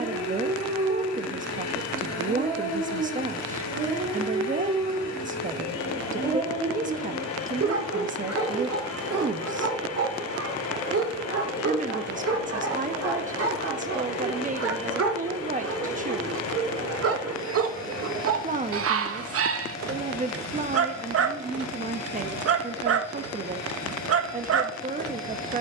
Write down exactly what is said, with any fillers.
Could use pocket to deal with his moustache, and a red cat's feather to put in his cap to make himself look loose. Coming with his princess, I thought it possible that a maiden has a full right to choose. Fly, dearest, beloved, fly and come into my face, and uncomfortable, and her burning of